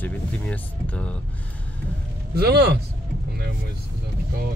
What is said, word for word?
Tym jest to... za nas!